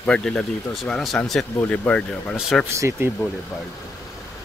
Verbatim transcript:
Boulevard nila dito. So, parang Sunset Boulevard, parang Surf City Boulevard.